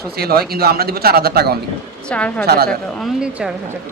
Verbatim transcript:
Sell হয়, কিন্তু আমরা দিব চার হাজার টাকা অনলি। চার হাজার টাকা অনলি, চার হাজার টাকা।